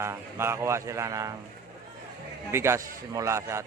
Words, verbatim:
makakuha sila ng bigas mula sa